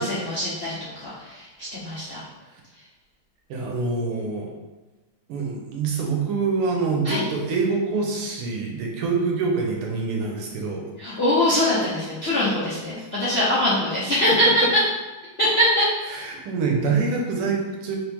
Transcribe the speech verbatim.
教えたりとかしてました。いや、あの、うん、実は僕はあの、ずっはい。と英語講師で教育業界にいた人間なんですけど、おお、そうだったんですね。プロの方ですね。私はアマの方です。もうね、大学在学中